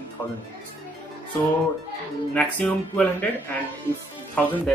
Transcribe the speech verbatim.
thousand. So maximum twelve hundred, and if thousand